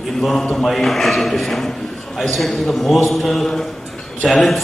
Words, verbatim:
In one of the my presentations, I said the most uh, challenge